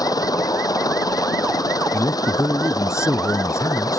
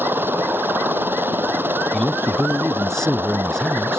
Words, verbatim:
He left the gold and silver in his hands